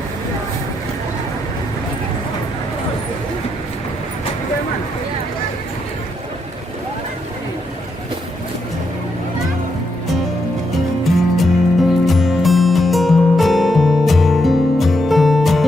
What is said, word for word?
(no speech)